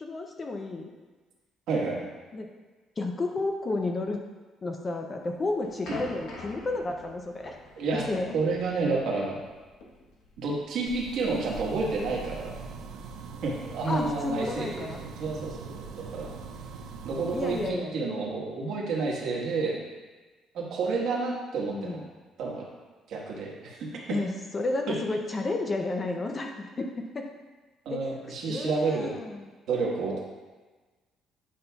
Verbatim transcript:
質問してもいい？はいはい。で、逆方向に乗るのさ、だってホーム違うのに気づかなかったのそれ。いや、これがね、だからどっち行きっていうのをちゃんと覚えてないからあんま普通のないせいで、そうそうそうだからどこどこ行きっていうのを覚えてないせいで、あこれだなって思っても多分逆でえそれだとすごいチャレンジャーじゃないの？あの調べる努力を